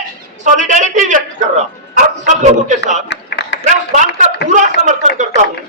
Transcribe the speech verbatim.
Solidarity व्यक्त कर रहा आप सब लोगों के साथ। मैं उस बात का पूरा समर्थन करता हूं